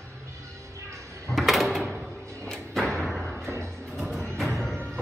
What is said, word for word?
(no speech)